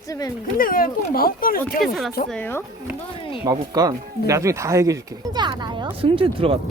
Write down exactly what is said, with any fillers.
근데 왜 꼭 마법관을 어떻게 살았어요? 감독님. 마법관? 네. 나중에 다 얘기해줄게. 승재 알아요? 승재 들어갔다.